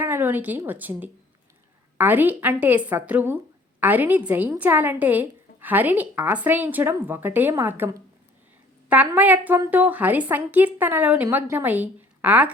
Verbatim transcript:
లోనికి వచ్చింది. అరి అంటే శత్రువు, అరిని జయించాలంటే హరిని ఆశ్రయించడం ఒకటే మార్గం. తన్మయత్వంతో హరి సంకీర్తనలో నిమగ్నమై ఆ